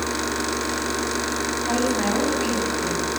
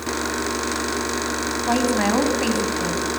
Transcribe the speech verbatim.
Why is my own face different?